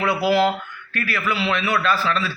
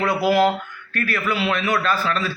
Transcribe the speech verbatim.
கூட போவோம். டிடிஎஃப்ல இன்னொரு டாஸ்க் நடந்துருச்சு.